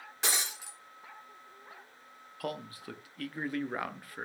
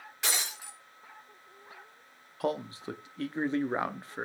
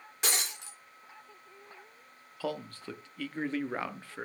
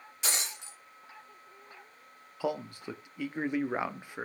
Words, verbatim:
Holmes looked eagerly round for